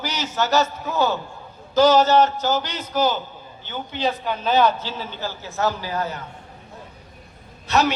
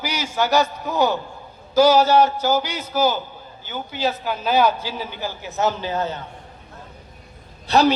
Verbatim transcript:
बीस अगस्त को दो हज़ार चौबीस को यूपीएस का नया जिन्न निकल के सामने आया। हम